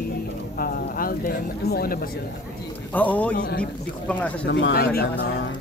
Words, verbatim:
uh, Alden, umuuna ba sila? Oo, hindi ko pa nga sasabihin.